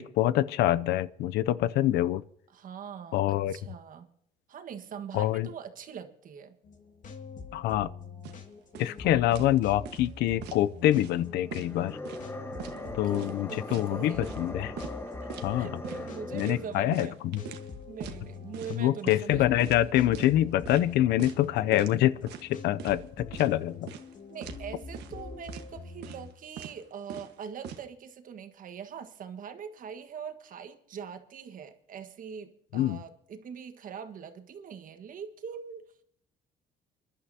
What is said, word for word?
बहुत अच्छा आता है, मुझे तो पसंद है वो। हाँ, और अच्छा। हाँ, नहीं, संभार में और तो वो अच्छी लगती है। हाँ, इसके अलावा लौकी के कोफ्ते भी बनते हैं कई बार, तो मुझे तो वो भी ओके। पसंद है। हाँ, मुझे मैंने नहीं खाया है समझ। इसको। नहीं, नहीं, मुझे अब वो मैं तुम्हें कैसे समझ बनाए जाते हैं मुझे नहीं पता, लेकिन मैंने तो खाया है, मुझे तो अच्छे अ अ, अच्छा लगा था। नहीं, ऐसे तो मैंने कभी लौकी अ, अलग तरीके से तो नहीं खाई है। हाँ, संभार में खाई है और खाई जाती है ऐसी। हुँ, अ, इतनी भी खराब लगती नहीं है, लेकिन